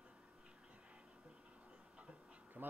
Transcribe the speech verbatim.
Come on.